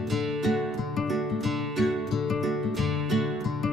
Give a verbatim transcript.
(no speech)